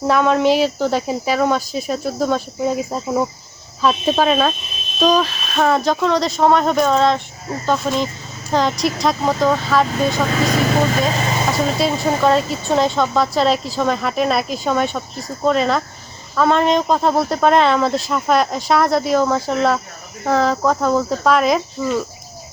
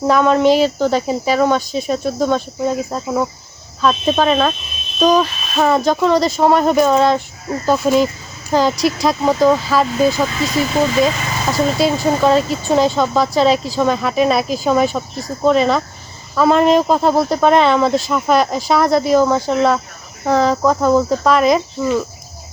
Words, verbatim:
না আমার মেয়ের তো দেখেন তেরো মাস শেষ হয়ে চোদ্দো মাসে পড়ে গেছে, এখনও হাঁটতে পারে না। তো যখন ওদের সময় হবে ওরা তখনই ঠিকঠাক মতো হাঁটবে, সব কিছুই করবে। আসলে টেনশন করার কিচ্ছু নাই, সব বাচ্চারা একই সময় হাঁটে না, একই সময় সব কিছু করে না। আমার মেয়েও কথা বলতে পারে আর আমাদের সাফা শাহজাদিও মাশাআল্লাহ কথা বলতে পারে।